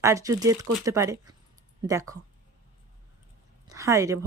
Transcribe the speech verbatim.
R to Z করতে পারে। দেখো, হায় রে